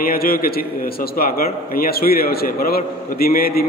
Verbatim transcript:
અહીંયા જોયું કે સસલો આગળ અહીંયા સૂઈ રહ્યો છે, બરાબર. તો ધીમે ધીમે